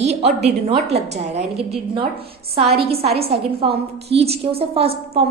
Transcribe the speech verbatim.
और did not लग जाएगा, यानी कि डिड नॉट सारी की सारी सेकंड फॉर्म खींच के उसे फर्स्ट फॉर्म